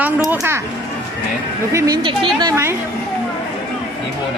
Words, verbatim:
ลองดูค่ะหรือพี่มิ้นจะคีบได้ไหม